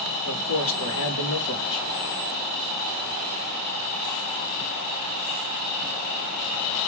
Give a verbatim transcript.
Of course, there had been no flash.